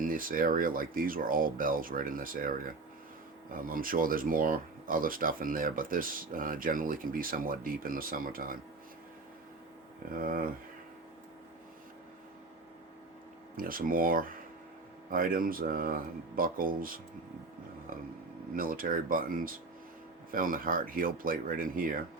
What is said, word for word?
in this area. Like these were all bells right in this area. Um, I'm sure there's more other stuff in there, but this uh, generally can be somewhat deep in the summertime. Uh, you know, some more items, uh, buckles, um, military buttons. I found the heart heel plate right in here.